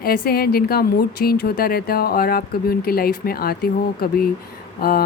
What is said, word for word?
ऐसे हैं जिनका मूड चेंज होता रहता है और आप कभी उनकी लाइफ में आते हो, कभी आ,